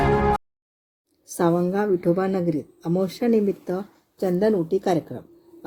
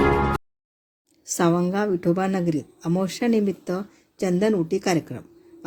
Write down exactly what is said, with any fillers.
सावंगा विठोबा नगरीत अमावस्यानिमित्त चंदन उटी कार्यक्रम.